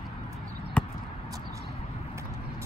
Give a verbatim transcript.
(no speech)